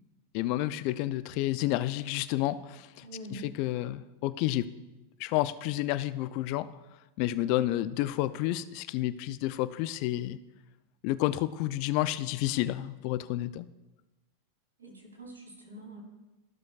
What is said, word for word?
Et moi-même, je suis quelqu'un de très énergique justement, ce qui fait que, OK, j'ai je pense plus d'énergie que beaucoup de gens, mais je me donne, heu, deux fois plus. Ce qui m'épuise deux fois plus et le contre-coup du dimanche, il est difficile, hein, pour être honnête, hein. Et tu penses justement